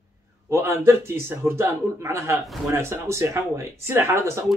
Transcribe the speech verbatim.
oo aan dartiisa hurdaan macnaha wanaagsan aan u seexan waayay sida xaaladda